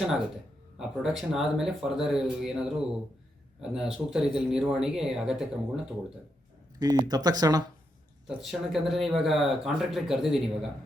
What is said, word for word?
ಆಗುತ್ತೆ. ಆ ಪ್ರೊಡಕ್ಷನ್ ಆದಮೇಲೆ ಫರ್ದರ್ ಏನಾದರೂ ಅದನ್ನ ಸೂಕ್ತ ರೀತಿಯಲ್ಲಿ ನಿರ್ವಹಣೆಗೆ ಅಗತ್ಯ ಕ್ರಮಗಳನ್ನ ತಗೊಳ್ತೇವೆ. ಈ ತತ್ಕ್ಷಣ ತತ್ಕ್ಷಣಕ್ಕೆ ಅಂದರೆ ಇವಾಗ ಕಾಂಟ್ರಾಕ್ಟ್ರಿಗೆ ಕರೆದಿದ್ದೀನಿ. ಇವಾಗ